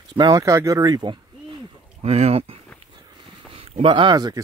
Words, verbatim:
Is Malachi good or evil? Evil. Well, what about Isaac?